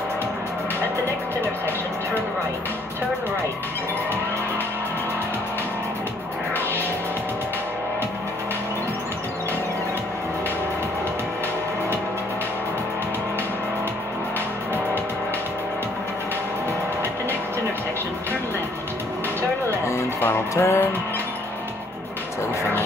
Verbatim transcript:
At the next intersection, turn right. Turn right. At the next intersection, turn left. Turn left. And final turn. To the front.